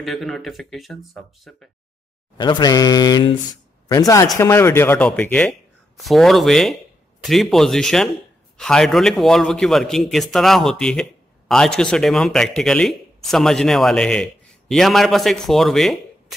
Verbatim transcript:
Video की notification सबसे पहले। हेलो फ्रेंड्स फ्रेंड्स आज के हमारे वीडियो का टॉपिक है four way three position hydraulic valve की वर्किंग किस तरह होती है। आज के वीडियो में हम प्रैक्टिकली समझने वाले हैं। यह हमारे पास एक फोर वे